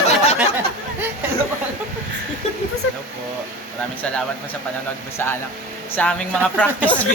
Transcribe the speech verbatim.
Hello po. Maraming salamat po sa panonood mo sa, sa aming mga practice